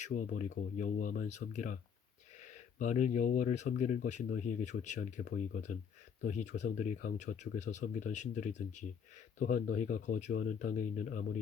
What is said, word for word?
치워버리고 여호와만 섬기라. 만일 여호와를 섬기는 것이 너희에게 좋지 않게 보이거든 너희 조상들이 강 저쪽에서 섬기던 신들이든지 또한 너희가 거주하는 땅에 있는 아모리